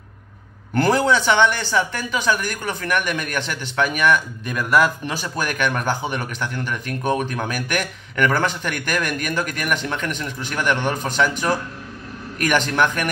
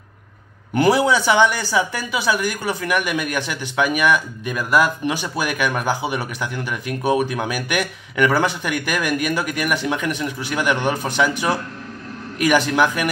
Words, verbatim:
Muy buenas chavales, atentos al ridículo final de Mediaset España. De verdad, no se puede caer más bajo de lo que está haciendo Telecinco últimamente. En el programa Socialité, vendiendo que tienen las imágenes en exclusiva de Rodolfo Sancho y las imágenes